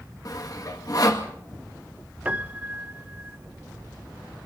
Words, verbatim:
(no speech)